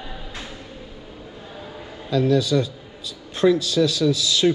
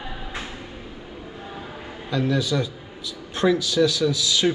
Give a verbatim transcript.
And there's a Princess and Super